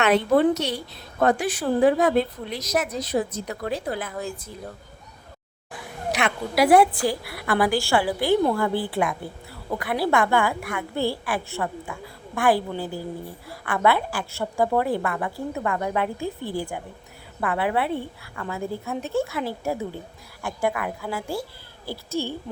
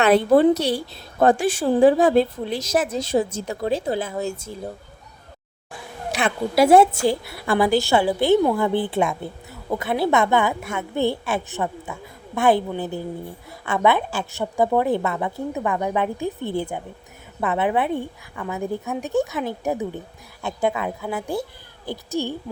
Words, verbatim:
ভাই বোনকেই কত সুন্দরভাবে ফুলের সাজে সজ্জিত করে তোলা হয়েছিল। ঠাকুরটা যাচ্ছে আমাদের সলপেই মহাবীর ক্লাবে। ওখানে বাবা থাকবে এক সপ্তাহ ভাই বোনেদের নিয়ে। আবার এক সপ্তাহ পরে বাবা কিন্তু বাবার বাড়িতে ফিরে যাবে। বাবার বাড়ি আমাদের এখান থেকে খানিকটা দূরে একটা কারখানাতে একটি